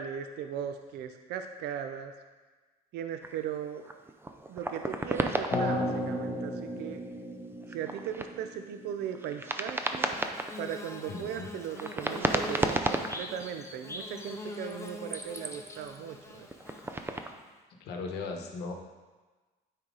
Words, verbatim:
este, bosques, cascadas, tienes pero lo que tú quieras está básicamente, así que si a ti te gusta ese tipo de paisaje, para cuando puedas te lo recomiendo completamente. Hay mucha gente que ha venido por acá y le ha gustado mucho. Claro, Sebas, no.